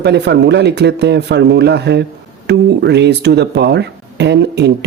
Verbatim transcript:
पहले फार्मूला लिख लेते हैं। फार्मूला है to raise to the power n into